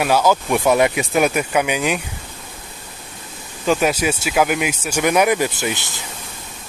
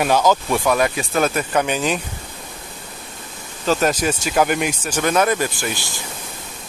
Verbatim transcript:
Na odpływ, ale jak jest tyle tych kamieni, to też jest ciekawe miejsce, żeby na ryby przyjść.